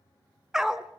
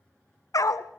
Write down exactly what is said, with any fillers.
(no speech)